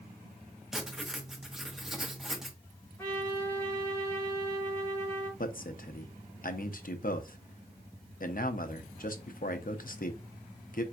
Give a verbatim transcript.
But, said Teddy, I mean to do both. And now, Mother, just before I go to sleep,